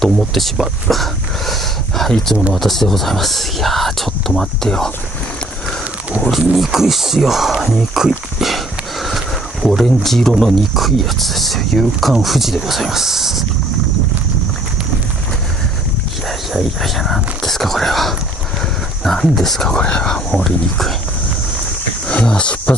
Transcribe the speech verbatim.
と思ってしまういつもの私でございます。いやーちょっと待ってよ、折りにくいっすよ。憎いオレンジ色の憎いやつですよ。夕刊富士でございます。いやいやいやいや、何ですかこれは、何ですかこれは、折りにくい。いや出発